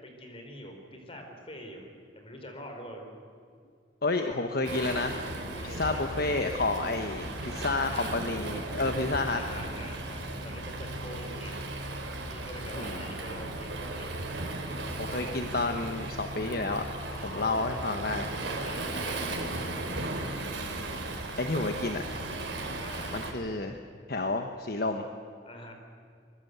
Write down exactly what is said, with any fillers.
ไปกินไอ้นี่อยู่พิซซ่าบุฟเฟ่อยู่แต่ไม่รู้จะรอดหรือเปล่าไม่รู้เอ้ยผมเคยกินแล้วนะพิซซ่าบุฟเฟ่ของไอ้พิซซ่าคอมพานีเออพิซซ่าฮัทผมเคยกินตอนสองปีที่แล้วผมเล่าให้ฟังได้ไอ้ที่ผมไปกินอ่ะมันคือแถวสีลม